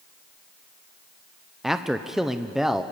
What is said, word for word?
After killing Bell,